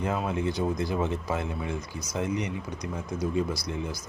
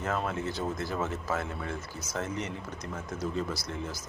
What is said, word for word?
या मालिकेच्या उद्याच्या भागात पाहायला मिळेल की सायली आणि प्रतिमा ते दोघे बसलेले असतात.